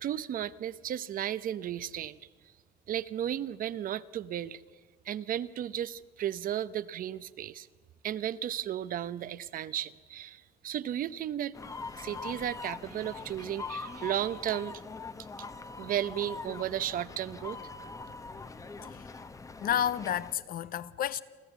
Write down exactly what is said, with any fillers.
True smartness just lies in restraint, like knowing when not to build and when to just preserve the green space and when to slow down the expansion. So, do you think that cities are capable of choosing long term well being over the short term growth? Now that's a tough question.